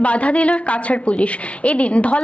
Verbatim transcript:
বাধা দিল কাছাড় পুলিশ। এদিন ধলা